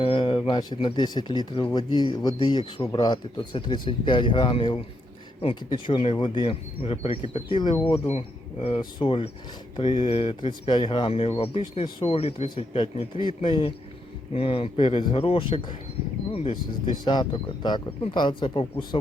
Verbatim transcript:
Значить, на десять літрів води, води, якщо брати, то це тридцять п'ять грамів ну, кипяченої води. Вже перекипятили воду, соль тридцять п'ять грамів обичної солі, тридцять п'ять нітритної, перець горошек, ну, десь з десяток, отак от. Ну, так, це по вкусу.